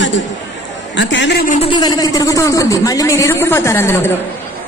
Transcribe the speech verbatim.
ఆ కెమెరా ముందుకి వెనక్కి తిరుగుతూ ఉంటుంది, మళ్ళీ మీరు ఇరుక్కుపోతారు అందులో.